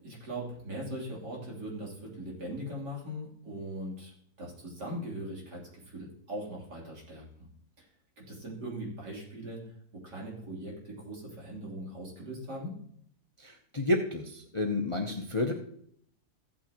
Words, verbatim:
Ich glaube, mehr solche Orte würden das Viertel lebendiger machen und das Zusammengehörigkeitsgefühl auch noch weiter stärken. Gibt es denn irgendwie Beispiele, wo kleine Projekte große Veränderungen ausgelöst haben? Die gibt es. In manchen Vierteln